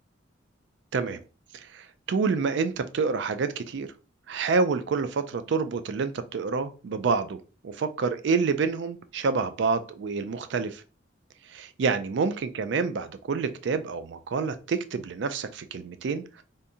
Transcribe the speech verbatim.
تمام. طول ما أنت بتقرا حاجات كتير، حاول كل فترة تربط اللي أنت بتقراه ببعضه، وفكر إيه اللي بينهم شبه بعض وإيه المختلف. يعني ممكن كمان بعد كل كتاب أو مقالة تكتب لنفسك في كلمتين